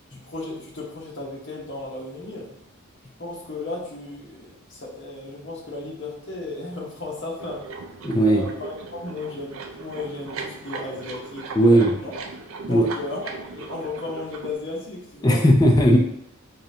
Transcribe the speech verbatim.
tu, projettes, tu te projettes avec elle dans l'avenir, je pense que là, tu, ça, je pense que la liberté prend sa fin. Oui. Moi, j'aime tout ce qui est asiatique. Oui. Donc, oui. Là, on recommande les asiatiques.